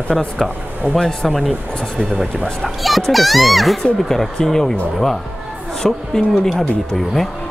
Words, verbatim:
宝塚お囃子様に来させていただきました。こちらですね、月曜日から金曜日まではショッピングリハビリというね